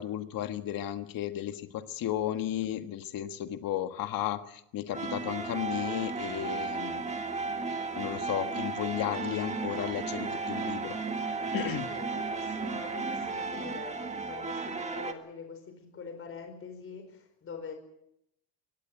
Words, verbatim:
adulto a ridere anche delle situazioni, nel senso tipo, ah ah, mi è capitato anche a me e non lo so, invogliarli ancora a leggere tutto il libro. Sì, sì, sì, sì, sì, sì, sì, sì, sì, sì, sì, sì, sì, sì, sì, sì, sì, sì, sì, sì, sì, sì, sì, sì, sì, sì, sì, sì, sì, sì, dove